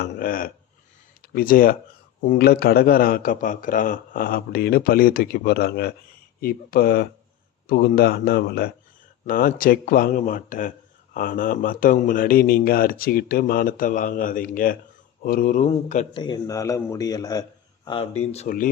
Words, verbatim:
விஜயா உங்களை கடைக்காரன் ஆக்க பார்க்குறான் அப்படின்னு பழியை தூக்கி போடுறாங்க. இப்போ புகுந்தா அண்ணாமலை, நான் செக் வாங்க மாட்டேன், ஆனால் மற்றவங்க முன்னாடி நீங்கள் அடிச்சுக்கிட்டு மானத்தை வாங்காதீங்க, ஒரு ரூம் கட்ட என்னால் முடியலை அப்படின்னு சொல்லி